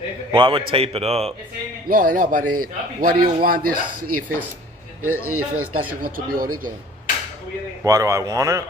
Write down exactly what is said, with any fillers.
Well, I would tape it up. No, I know, but uh, what do you want this if it's if it doesn't want to be original? Why do I want it?